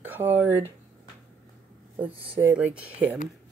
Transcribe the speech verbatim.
card, let's say like him.